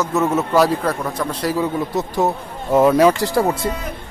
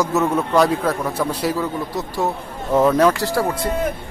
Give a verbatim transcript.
গরুগুলো ক্রয় বিক্রয় করা হচ্ছে, আমরা সেই গরুগুলো তথ্য নেওয়ার চেষ্টা করছি।